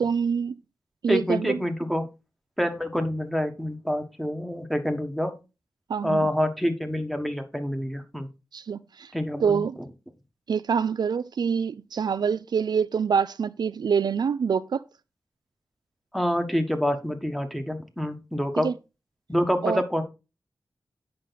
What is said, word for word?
तुम ये एक कर मिनट लो। एक मिनट रुको, पेन मेरे को नहीं मिल रहा, एक मिनट पाँच सेकंड रुक जाओ। हाँ हाँ अ, हाँ ठीक है, मिल गया मिल गया, पेन मिल गया। हम्म चलो, ठीक है, अब तो बोलो। ये काम करो कि चावल के लिए तुम बासमती ले लेना दो कप। हाँ ठीक है, बासमती, हाँ ठीक है। हम्म दो ठीक है। कप दो कप और मतलब कौन?